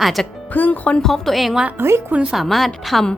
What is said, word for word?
อาจจะเพิ่งค้นพบตัวเองว่าเฮ้ยคุณสามารถท